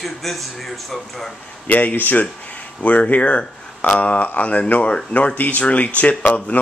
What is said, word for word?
should visit here sometime. Yeah, you should. We're here uh, on the nor northeasterly tip of North